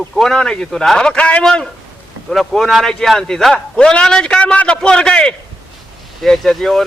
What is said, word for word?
कोण आणायची तुला? बाबा काय मग तुला कोण आणायची आणते जा. कोण आणायची काय? माझा पोरगा आहे त्याच्यात येऊन